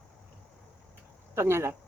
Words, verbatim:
To nie lepiej.